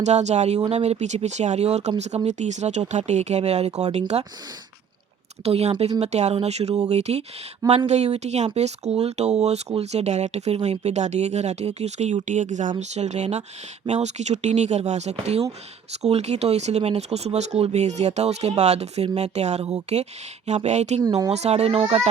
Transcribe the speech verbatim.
जहाँ जा रही हूँ ना, मेरे पीछे पीछे आ रही हो और कम से कम ये तीसरा चौथा टेक है मेरा रिकॉर्डिंग का। तो यहाँ पे फिर मैं तैयार होना शुरू हो गई थी। मन गई हुई थी यहाँ पे स्कूल, तो वो स्कूल से डायरेक्ट फिर वहीं पे दादी के घर आती है, क्योंकि उसके यूटी एग्ज़ाम्स चल रहे हैं ना, मैं उसकी छुट्टी नहीं करवा सकती हूँ स्कूल की, तो इसलिए मैंने उसको सुबह स्कूल भेज दिया था। उसके बाद फिर मैं तैयार होके यहाँ पे आई थिंक नौ साढ़े नौ का